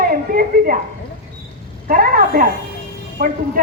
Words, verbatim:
MPSC द्या, करा ना अभ्यास, पण तुमच्या